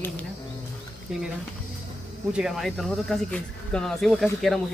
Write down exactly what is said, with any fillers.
Mira, sí, mira. Pucha, hermanito, nosotros casi que, cuando nacimos casi que éramos